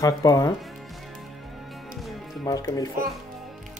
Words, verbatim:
Packbar, hein? Tu marca meio forte.